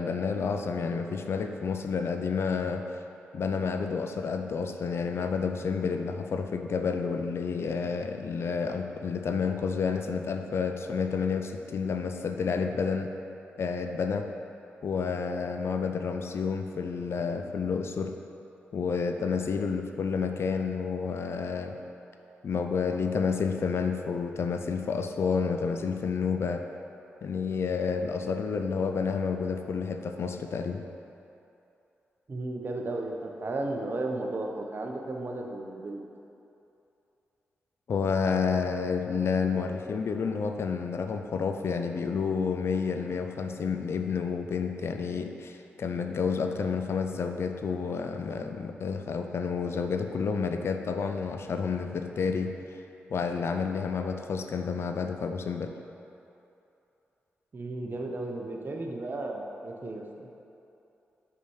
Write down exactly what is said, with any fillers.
البناء الأعظم يعني مفيش ملك في مصر القديمة بنى معابد وآثار قد أصلا، يعني معبد أبو سمبل اللي حفره في الجبل واللي آه، اللي اللي تم إنقاذه يعني سنة ألف تسعمية تمانية وستين لما السد العالي اتبنى آه، اتبنى ومعبد الرمسيون في ال- في الأقصر، وتماثيله اللي في كل مكان، وموجود ليه تماثيل في منف وتماثيل في أسوان وتماثيل في النوبة. يعني آه، الآثار اللي هو بناها موجودة في كل حتة في مصر تقريبا. مهم. جامد أوي. طب تعالى نغير الموضوع، هو كان عنده كام ولد وبنت؟ هو ال- المؤرخين بيقولوا إن هو كان رقم خرافي، يعني بيقولوا مية لمية وخمسين ابن وبنت، يعني كان متجوز أكتر من خمس زوجات و- م- وكانوا زوجاته كلهم ملكات طبعا، وأشهرهم نفرتاري، واللي عمل ليها معبد خاص كان بمعبده في أبو سمبل. مم، جامد أوي. نفرتاري دي بقى حكايتها إيه أصلا؟